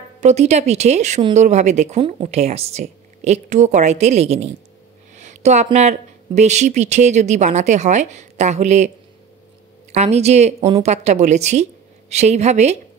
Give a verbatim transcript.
প্রতিটা পিঠে সুন্দরভাবে দেখুন উঠে আসছে, একটুও কড়াইতে লেগে নেই। তো আপনার বেশি পিঠে যদি বানাতে হয় তাহলে আমি যে অনুপাতটা বলেছি সেইভাবে